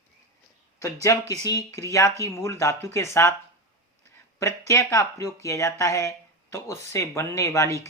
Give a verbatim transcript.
तो जब किसी क्रिया की मूल धातु के साथ प्रत्यय का प्रयोग किया जाता है तो उससे बनने वाली